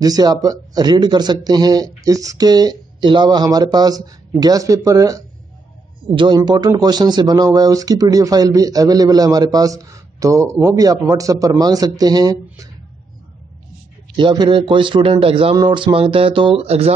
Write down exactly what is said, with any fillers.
जिसे आप रीड कर सकते हैं। इसके अलावा हमारे पास गैस पेपर जो इम्पोर्टेंट क्वेश्चन से बना हुआ है उसकी पीडीएफ फाइल भी अवेलेबल है हमारे पास, तो वो भी आप व्हाट्सएप पर मांग सकते हैं। या फिर कोई स्टूडेंट एग्ज़ाम नोट्स मांगता है तो एग्ज़ाम